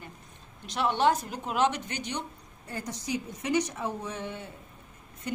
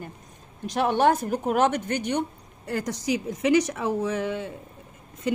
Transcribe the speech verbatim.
ان شاء الله هسيب لكم رابط فيديو تشطيب الفينش او